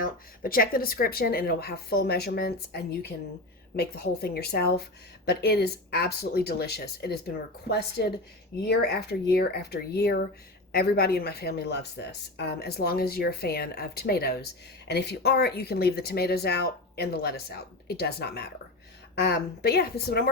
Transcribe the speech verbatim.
But check the description and it'll have full measurements and you can make the whole thing yourself. But it is absolutely delicious. It has been requested year after year after year. Everybody in my family loves this, um, as long as you're a fan of tomatoes. And if you aren't, you can leave the tomatoes out and the lettuce out. It does not matter. Um, but yeah, this is what I'm working